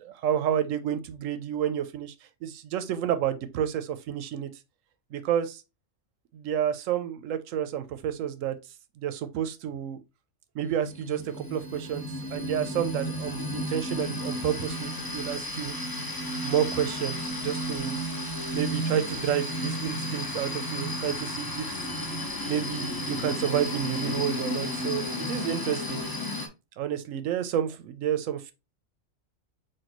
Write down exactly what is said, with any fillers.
how how are they going to grade you when you're finished? It's just even about the process of finishing it, because there are some lecturers and professors that they're supposed to maybe ask you just a couple of questions, and there are some that um, intentionally on purpose will, will ask you more questions just to maybe try to drive these instincts out of you, try to see if maybe you can survive in the real world or not. So it is interesting. Honestly, there are some there are some